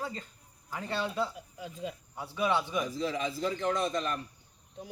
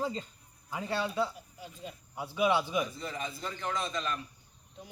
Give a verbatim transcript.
आणि काय बोलतं अजगर अजगर अजगर अजगर अजगर केवढा होता लांब